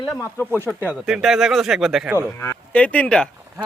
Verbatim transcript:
মাত্র পঁয়ষট্টি হাজার। তিনটা জায়গা দশ একবার দেখেন। চলো এই তিনটা